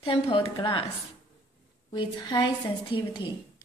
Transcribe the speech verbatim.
tempered glass with high sensitivity.